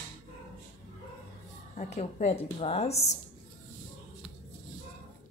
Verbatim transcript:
Aqui é o pé de vaso.